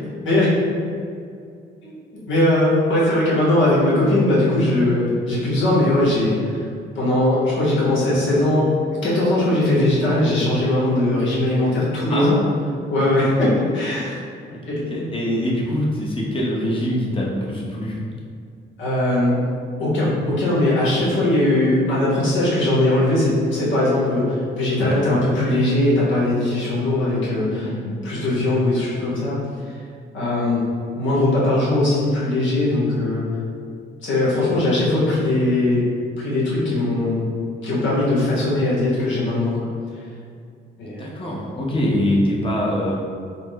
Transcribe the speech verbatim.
Mais mais heu, ouais, c'est vrai que maintenant avec ma copine, bah, du coup, je j'ai plus besoin, mais ouais, j'ai pendant je crois que j'ai commencé à seize ans, quatorze ans, je crois que j'ai fait végétarien, j'ai changé vraiment de régime alimentaire tous les Ah! ans. Ouais, ouais. Et et et du coup, c'est c'est quel régime qui t'a le plus plu? Hem, aucun, aucun, mais à chaque fois, il y a eu un apprentissage que j'en ai relevé, c'est c'est par exemple, heu, végétarien, tu es un peu plus léger, tu as pas les digestions lourdes avec, heu, plus de viande ou des choses comme ça. Hem, moins de repas par jour aussi, plus léger, donc heu, c'est franchement, j'ai à chaque fois pris des pris des trucs qui m'ont qui ont permis de façonner la diète que j'ai maintenant, quoi. Mais D'accord, OK et tu es pas, heu